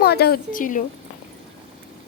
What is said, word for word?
মজা হচ্ছিল।